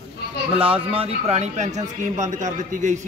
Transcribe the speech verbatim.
ਮੁਲਾਜ਼ਮਾਂ ਦੀ ਪੁਰਾਣੀ pension scheme ਬੰਦ ਕਰ ਦਿੱਤੀ ਗਈ ਸੀ।